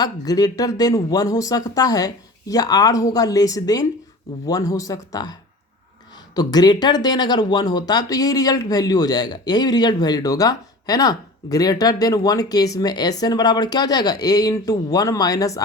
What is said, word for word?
Greater than one हो सकता है या आर होगा लेस देन वन हो सकता है। तो ग्रेटर देन अगर वन होता तो यही रिजल्ट वैल्यू हो जाएगा, यही रिजल्ट वैलिड होगा, है ना। ग्रेटर देन वन केस में एस एन बराबर क्या हो जाएगा, ए इंटू वन माइनस